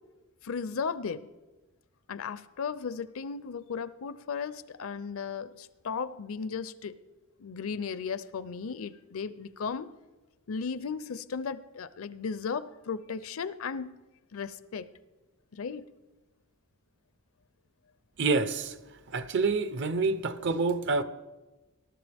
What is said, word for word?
preserve them. And after visiting the Kuraput forest and uh, stop being just green areas for me, it they become living system that uh, like deserve protection and respect, right? Yes, actually, when we talk about a